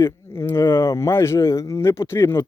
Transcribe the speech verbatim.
майже не потрібно